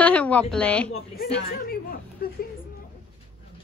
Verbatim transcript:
wobbly. wobbly side. Tell me what, the thing's